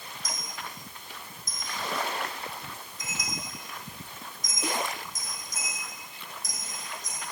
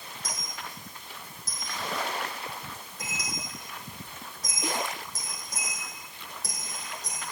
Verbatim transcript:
(no speech)